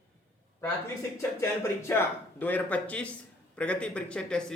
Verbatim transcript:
प्राथमिक शिक्षक चयन परीक्षा दो हज़ार पच्चीस प्रगति परीक्षा टेस्ट